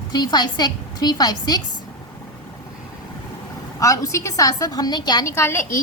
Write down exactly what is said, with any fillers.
three five six three five six और उसी के साथ साथ हमने क्या निकाल लिया,